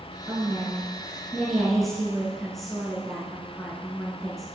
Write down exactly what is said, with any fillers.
Oh man, many I used to work at store that required more things